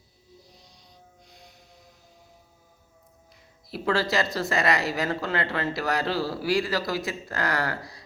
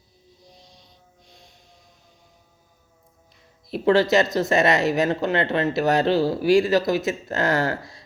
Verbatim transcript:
ఇప్పుడు వచ్చారు చూసారా ఈ వెనుకున్నటువంటి వారు, వీరిది ఒక విచిత్ర